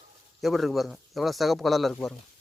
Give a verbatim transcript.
எப்படி இருக்குது பாருங்கள், எவ்வளோ சிகப்பு கலரில் இருக்குது பாருங்கள்.